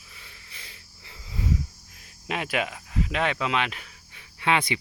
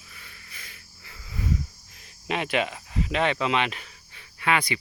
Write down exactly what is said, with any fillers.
น่าจะได้ประมาณห้าสิบ